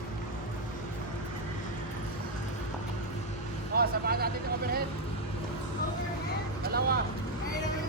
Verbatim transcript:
Oh, sabahan natin yung overhead. Overhead? Dalawa.